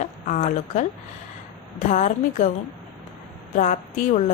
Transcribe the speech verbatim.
ആളുകൾ ധാർമ്മികവും പ്രാപ്തിയുള്ള